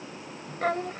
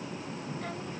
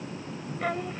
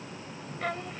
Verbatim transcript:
I'm